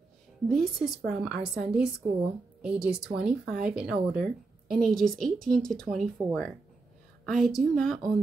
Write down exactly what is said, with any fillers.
This is from our Sunday school, ages twenty-five and older, and ages eighteen to twenty-four. I do not own